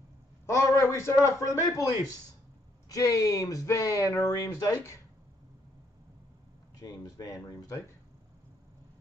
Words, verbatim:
All right, we start off for the Maple Leafs. James Van Riemsdyk. James Van Riemsdyk.